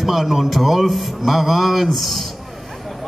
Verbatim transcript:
und Rolf Marans.